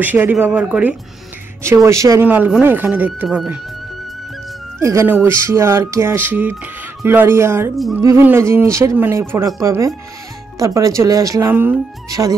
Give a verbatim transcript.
ওশিয়ারি ব্যবহার করি সেই ওশিয়ারি মালগুলো এখানে দেখতে পাবে। এখানে ওশিয়ার, কেয়াশিট, লরিয়ার বিভিন্ন জিনিসের মানে প্রোডাক্ট পাবে। তারপরে চলে আসলাম স্বাধীন